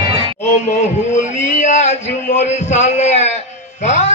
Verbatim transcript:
ओ महुलिया झुमर साले